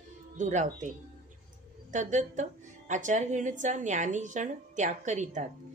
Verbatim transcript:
दुरावते. तदत्त आचारहीणचा ज्ञानीजन त्याग करीतात.